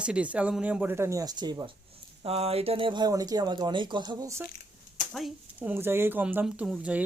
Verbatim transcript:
Series aluminium বডিটা নিয়ে আসছে এবার। এটা নিয়ে ভাই অনেকেই আমাকে অনেক কথা বলছে, ভাই অমুক জায়গায় কম দাম, তমুক জায়গায়